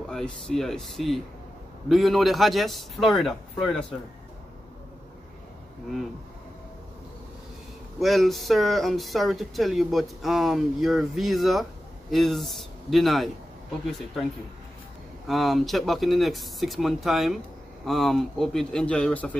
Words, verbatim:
I see, I see. Do you know the Hodges? Florida, Florida, sir. Mm. Well, sir, I'm sorry to tell you, but um, your visa is denied. Okay, sir, thank you. Um, check back in the next six month time. Um, hope you enjoy the rest of it.